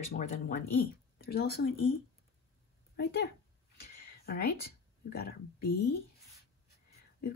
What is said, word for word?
there's more than one E. There's also an E right there. All right, we've got our B.